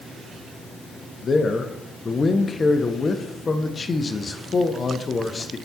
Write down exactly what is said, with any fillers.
There, the wind carried a whiff from the cheeses full onto our